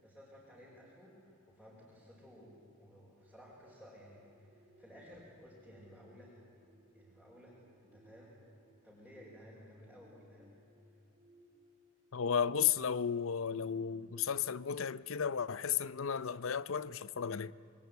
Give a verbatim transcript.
تصدق عليه وفهمت قصته وصراحة قصة يعني في الآخر قلت يعني معقولة يعني معقولة أنت فاهم؟ طب ليه يا جدعان أنا من الأول فاهم؟ هو بص، لو لو مسلسل متعب كده وأحس إن أنا ضيعت وقت مش هتفرج عليه.